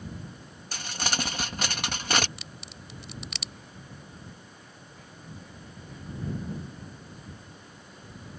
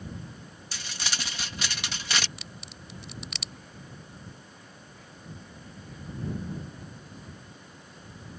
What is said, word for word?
(no speech)